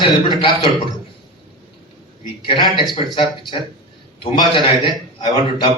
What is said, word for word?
Clap ತೊಳ್ಬಿಟ್ರು. We cannot expect sir picture ತುಂಬಾ ಚೆನ್ನಾಗಿದೆ. I want to dub